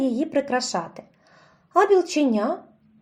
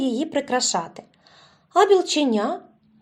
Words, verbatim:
її прикрашати. А білченя